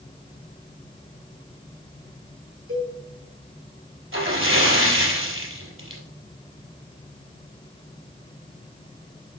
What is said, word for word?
(no speech)